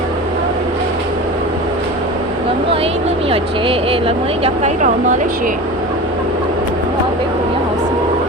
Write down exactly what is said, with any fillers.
런웨이 룸이었지. 런웨이 약간 이런 말이지. 뭐 앞에 그냥 없어.